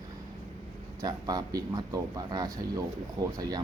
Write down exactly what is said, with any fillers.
จะปาปิมัตโตปราชโยอุโคสยาม